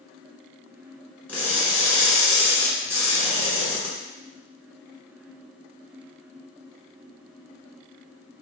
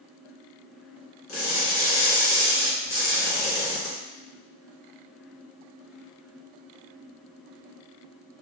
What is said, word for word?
(no speech)